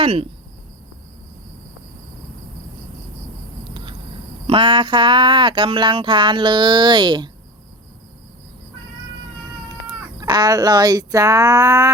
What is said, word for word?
มาค่ะกำลังทานเลยอร่อยจ้า